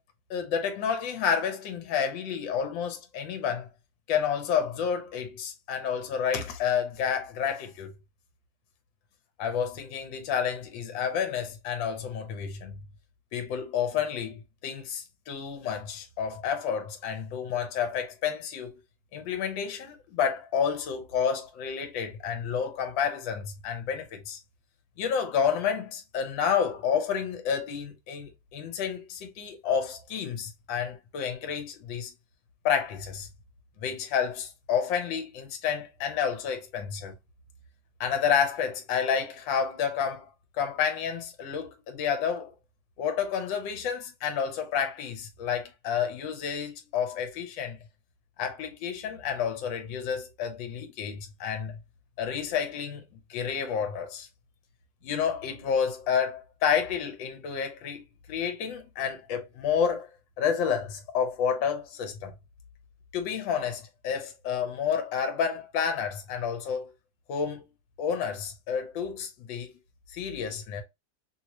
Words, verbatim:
Uh, the technology harvesting heavily almost anyone can also observe it and also write uh, ga- gratitude. I was thinking the challenge is awareness and also motivation. People oftenly thinks too much of efforts and too much of expensive implementation, but also cost related and low comparisons and benefits. You know, governments are now offering uh, the in- intensity of schemes and to encourage these practices, which helps oftenly instant and also expensive. Another aspects I like how the com- companions look the other water conservations and also practice like uh, usage of efficient application and also reduces uh, the leakage and recycling gray waters. You know, it was a title into a cre- creating and a more resilience of water system. To be honest, if uh, more urban planners and also home owners uh, took the seriousness